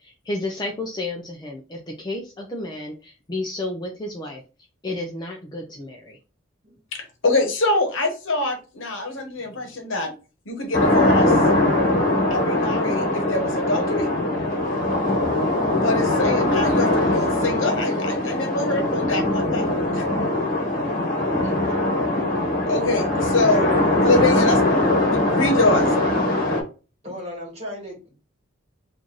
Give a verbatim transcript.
His disciples say unto him, If the case of the man be so with his wife, it is not good to marry. Okay, so I thought, now I was under the impression that you could get divorced and remarry if there was adultery. But it's saying now you have to be single. I, I, I never heard of that one. Okay, so let me just read yours. Hold on, I'm trying to